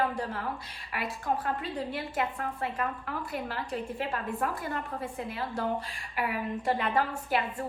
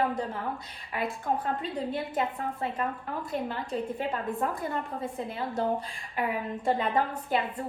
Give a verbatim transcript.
On demande, euh, qui comprend plus de mille quatre cent cinquante entraînements qui ont été faits par des entraîneurs professionnels, dont euh, tu as de la danse cardio